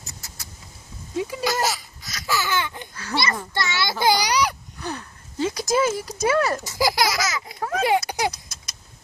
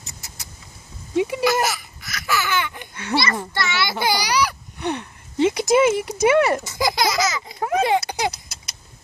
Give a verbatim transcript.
You can do it. You can do it. You can do it. Come on.